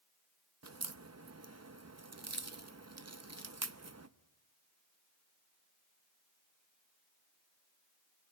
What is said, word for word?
(no speech)